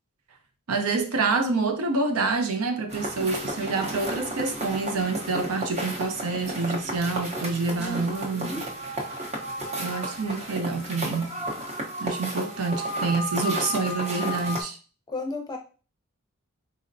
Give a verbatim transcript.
Às vezes traz uma outra abordagem, né, para a pessoa, tipo, se olhar para outras questões antes dela partir para um processo judicial, que pode levar anos. Eu acho isso muito legal também. Acho importante que tenha essas opções, na verdade. Quando o